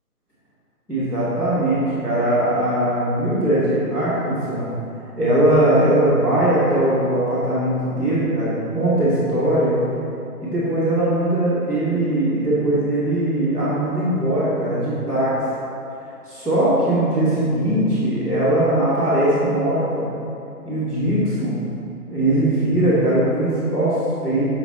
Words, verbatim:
Exatamente, cara. A, a Mildred Atkinson, ela, ela vai até o apartamento dele, cara, conta a história e depois ela manda ele e depois ele a manda embora, cara, de táxi. Só que no dia seguinte ela aparece morta e o Dixon, ele vira, cara, o principal suspeito.